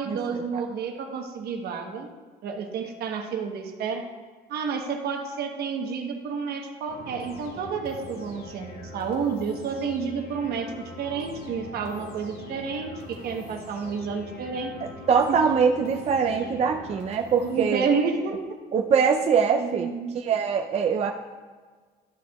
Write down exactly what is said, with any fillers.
idoso morrer para conseguir vaga, pra- eu tenho que ficar na fila da espera. Ah, mas você pode ser atendido por um médico qualquer. Então, toda vez que eu vou no centro de saúde, eu sou atendida por um médico diferente, que me fala uma coisa diferente, que quer me passar um exame diferente. Totalmente diferente daqui, né? Porque o P S F, que é, é eu